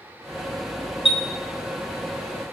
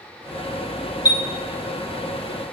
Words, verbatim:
(no speech)